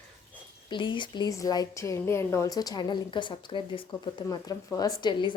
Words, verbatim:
Please please like చేయండి. And also channel ఇంకా subscribe చేసుకోకపోతే మాత్రం ఫస్ట్ వెళ్ళి